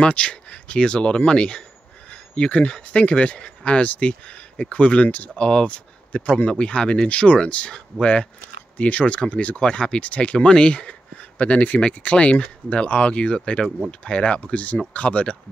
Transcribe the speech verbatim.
much, here's a lot of money. You can think of it as the equivalent of the problem that we have in insurance, where the insurance companies are quite happy to take your money, but then if you make a claim, they'll argue that they don't want to pay it out because it's not covered